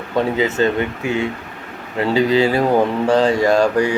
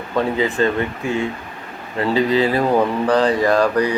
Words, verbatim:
పనిచేసే వ్యక్తి రెండు వేలు వంద యాభై